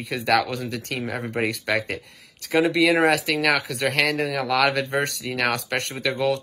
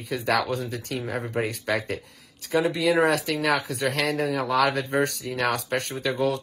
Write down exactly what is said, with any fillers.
because that wasn't the team everybody expected. It's going to be interesting now because they're handling a lot of adversity now, especially with their goal.